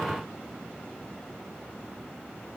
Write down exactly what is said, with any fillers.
(no speech)